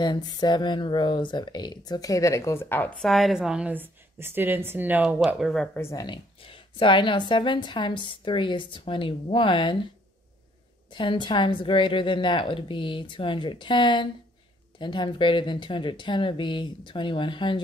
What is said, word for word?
then seven rows of eight. It's okay that it goes outside as long as the students know what we're representing. So I know seven times three is twenty-one. ten times greater than that would be two hundred ten. ten times greater than two hundred ten would be twenty-one hundred.